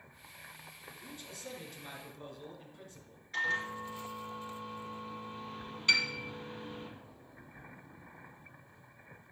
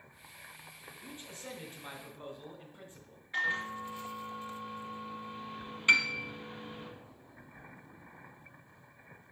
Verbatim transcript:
Which assented to my proposal in principle.